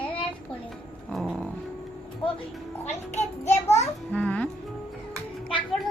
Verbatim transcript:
এলাচ করে ও ও কলকে দেব হুম তারপর